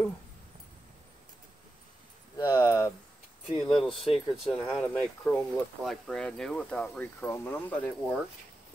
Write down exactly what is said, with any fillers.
A few little secrets on how to make chrome look like brand new without re-chroming them, but it worked.